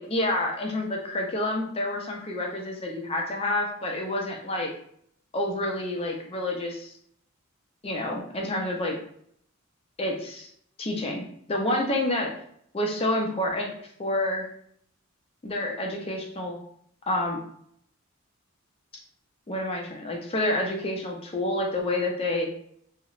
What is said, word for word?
Yeah, in terms of the curriculum, there were some prerequisites that you had to have, but it wasn't, like, overly, like, religious, you know, in terms of, like, its teaching. The one thing that was so important for their educational, um what am I trying like, for their educational tool, like, the way that they